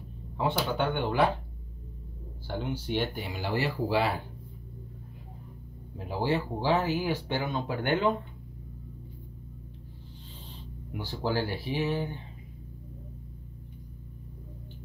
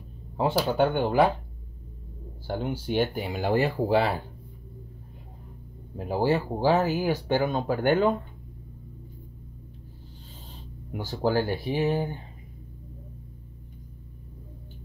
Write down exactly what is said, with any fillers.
Vamos a tratar de doblar. Sale un siete. Me la voy a jugar. Me la voy a jugar y espero no perderlo. No sé cuál elegir.